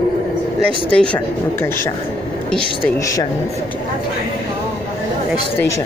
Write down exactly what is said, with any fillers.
Next station, location. Each station. Next station.